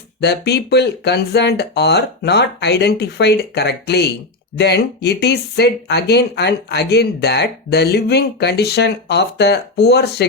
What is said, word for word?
the people concerned are not identified correctly, then it is said again and again that the living condition of the poor